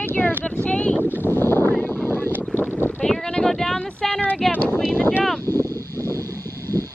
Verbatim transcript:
Figures of eight. So you're going to go down the center again between the jumps.